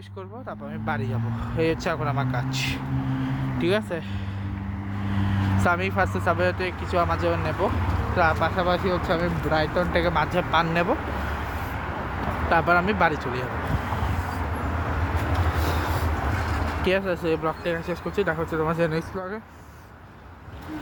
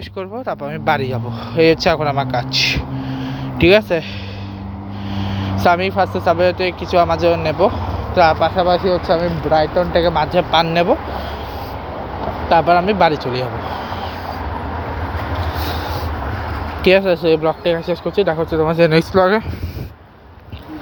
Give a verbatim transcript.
শেষ করবো, তারপর আমি বাড়ি যাবো। এই হচ্ছে এখন আমার কাজ, ঠিক আছে। তো আমি ফার্স্টে সাবওয়েতে কিছু আমার জন্য নেবো, তার পাশাপাশি হচ্ছে আমি ব্রাইটন থেকে মাঝে পান নেব, তারপর আমি বাড়ি চলে যাবো, ঠিক আছে। সেই ব্লগটা শেষ করছি, দেখা হচ্ছে তোমার নেক্সট ব্লগে।